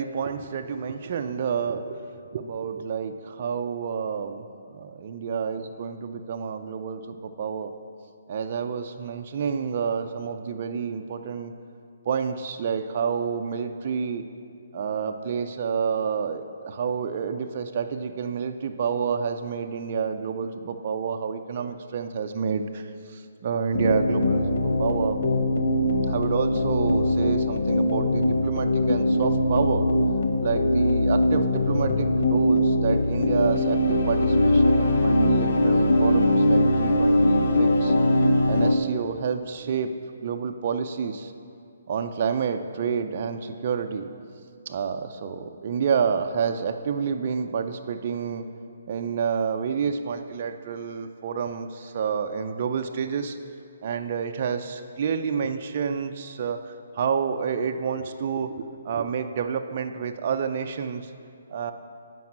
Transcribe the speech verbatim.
points that you mentioned uh, about like how uh, uh, India is going to become a global superpower. As I was mentioning, uh, some of the very important points like how military uh, plays, uh, how uh, different strategic and military power has made India a global superpower, how economic strength has made uh, India a global superpower. I would also say something about the diplomatic and soft power, like the active diplomatic roles that India's active participation in multilateral forums like G twenty, BRICS, and S C O helps shape global policies on climate, trade, and security. Uh, so, India has actively been participating in uh, various multilateral forums uh, in global stages, and uh, it has clearly mentions uh, how it wants to uh, make development with other nations. Uh,